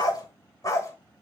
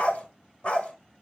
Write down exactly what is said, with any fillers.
(no speech)